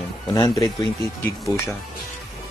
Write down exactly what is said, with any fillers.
one hundred twenty-eight gig po siya.